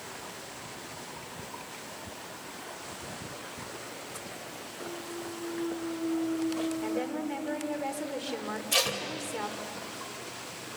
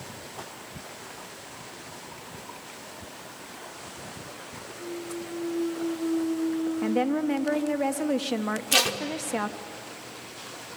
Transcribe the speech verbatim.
And then remembering your resolution, mark down for yourself